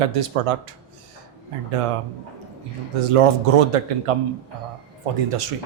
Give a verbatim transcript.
at this product, and uh, there's a lot of growth that can come uh, for the industry.